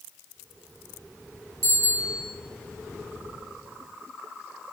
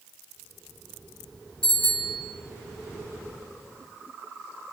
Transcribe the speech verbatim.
(no speech)